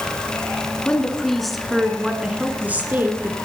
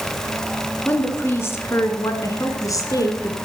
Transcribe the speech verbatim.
When the priest heard what a helpless state the